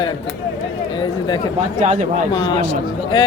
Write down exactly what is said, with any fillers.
এই যে দেখে বাচ্চা আছে ভাই,